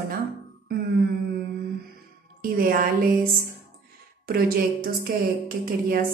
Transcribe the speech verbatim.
mmm, ideales, proyectos que, que querías